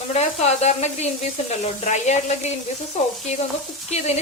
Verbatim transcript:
നമ്മുടെ സാധാരണ green peas ഉണ്ടല്ലോ, ഡ്രൈ ആയിട്ടുള്ള ഗ്രീൻ പീസ് സോക്ക് ചെയ്തൊന്ന് കുക്ക് ചെയ്തതിന്